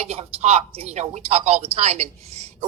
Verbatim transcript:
have talked, you know, we talk all the time, and